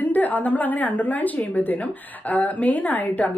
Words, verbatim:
നമ്മൾ അങ്ങനെ underline ചെയ്യുമ്പോഴത്തേനും main ആയിട്ട്